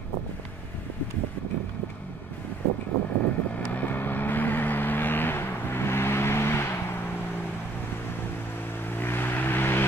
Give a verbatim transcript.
(no speech)